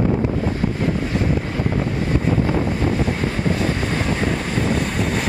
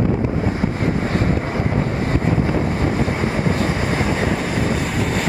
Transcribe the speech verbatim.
(no speech)